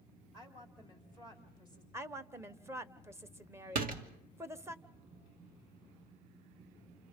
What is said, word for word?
I want them in front, persisted, I want them in front, persisted Mary. For the sun...